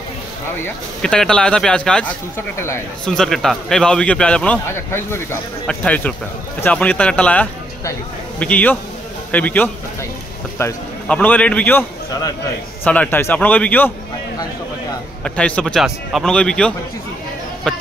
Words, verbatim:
हाँ भैया। कितना कट्टा लाया था प्याज का आज? सुनसठ कट्टे लाया है। सुनसठ कट्टा कई भाव बिके प्याज अपनो? आज अट्ठाईस रुपये बिका। अट्ठाईस रुपये। अच्छा अपन कितना कट्टा लाया? बिकियो कई बिकियो? सत्ताईस। अपनों का रेट बिकियो? साढ़े अट्ठाईस। साढ़े अट्ठाईस। अपनों का बिकियो? अट्ठाईस सौ पचास। अपनों का बिकियो?